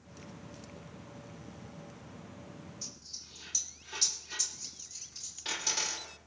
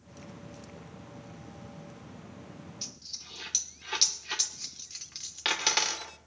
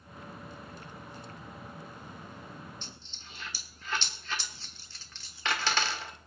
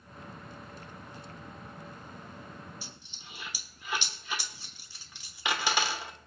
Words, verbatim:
(no speech)